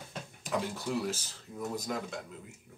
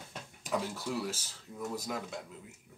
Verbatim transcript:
I mean, Clueless, you know, was not a bad movie.